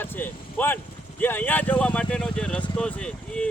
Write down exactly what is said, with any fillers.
છે, પણ જે અહીંયા જવા માટેનો જે રસ્તો છે એ